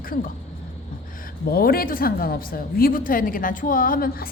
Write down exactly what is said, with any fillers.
큰 거. 뭐래도 상관없어요. 위부터 하는 게 난 좋아 하면 하세요.